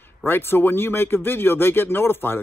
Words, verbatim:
right? So when you make a video, they get notified.